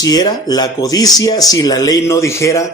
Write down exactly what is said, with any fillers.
Si era la codicia, si la ley no dijera